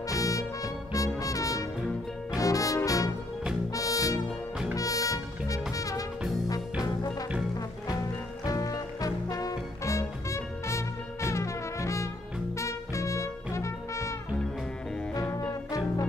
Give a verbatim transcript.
(no speech)